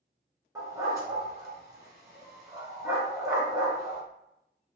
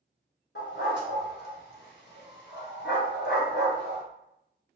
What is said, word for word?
(no speech)